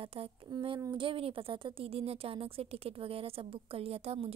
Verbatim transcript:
था। मैं मुझे भी नहीं पता था, दीदी ने अचानक से टिकट वगैरह सब बुक कर लिया था। मुझे